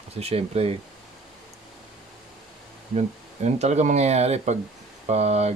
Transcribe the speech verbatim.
Kasi syempre, yun, yun talaga mangyayari pag, pag